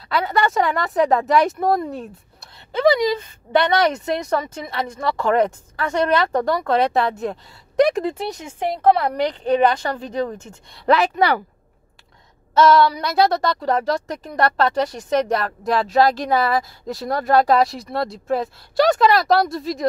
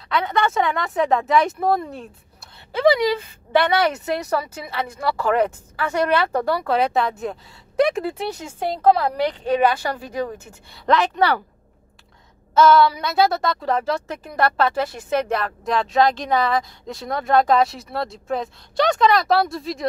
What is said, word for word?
And that's when I now said that there is no need. Even if Diana is saying something and it's not correct, as a reactor, don't correct her there. Take the thing she's saying, come and make a reaction video with it. Like now, um, Naija Daughter could have just taken that part where she said they are, they are dragging her, they should not drag her, she's not depressed. Just kind of come to video.